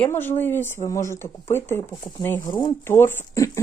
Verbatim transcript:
Є можливість, ви можете купити покупний ґрунт, торф.